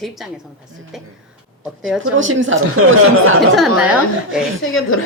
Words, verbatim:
제 입장에서는 봤을 때 어때요? 프로 심사로 프로 심사 괜찮았나요? 네. 세 개 들어.